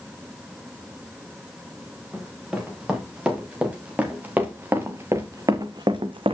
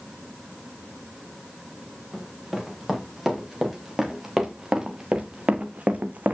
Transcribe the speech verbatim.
(no speech)